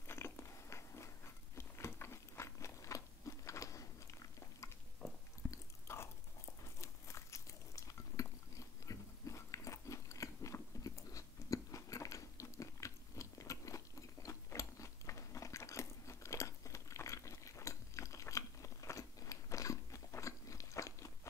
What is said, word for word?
(no speech)